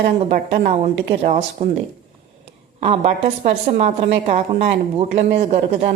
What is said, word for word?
రంగు బట్ట నా ఒంటికి రాసుకుంది. ఆ బట్ట స్పర్శ మాత్రమే కాకుండా ఆయన బూట్ల మీద గరుకుదనం